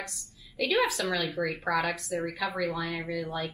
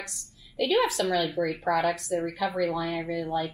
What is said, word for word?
They do have some really great products. Their recovery line I really like.